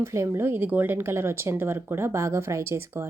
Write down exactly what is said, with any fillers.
ఫ్లేమ్లో ఇది golden colour వచ్చేంత వరకు కూడా బాగా ఫ్రై చేసుకోవాలి.